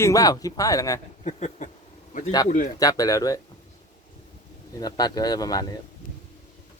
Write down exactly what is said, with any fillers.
จริงเปล่าชิบหายแล้วไงจับจับไปแล้วด้วยนี่นะปัดก็จะประมาณนี้